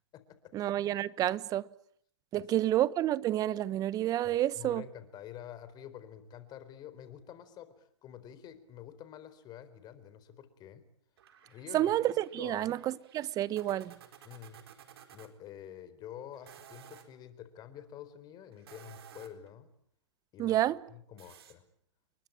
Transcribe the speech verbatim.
No, ya no alcanzo. Es que loco, no tenía ni la menor idea de Me hubiera eso. encantado ir a, a Río porque me encanta Río. Me gusta más Sao Pa- Como te dije, me gustan más las ciudades grandes, no sé por qué. Río Son más igual quiero entretenidas, hay probar. más cosas que hacer igual. Mm. No, eh, yo hace tiempo fui de intercambio a Estados Unidos y me quedé en un pueblo y me ¿Ya? aburrí como ostra.